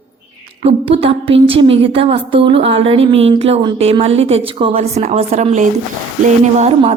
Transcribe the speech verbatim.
ఉప్పు తప్పించి మిగతా వస్తువులు ఆల్రెడీ మీ ఇంట్లో ఉంటే మళ్ళీ తెచ్చుకోవాల్సిన అవసరం లేదు. లేనివారు మాత్రం